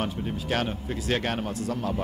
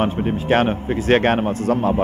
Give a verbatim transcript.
mit dem ich gerne, wirklich sehr gerne mal zusammenarbeite.